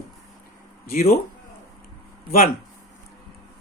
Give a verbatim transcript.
Zero one.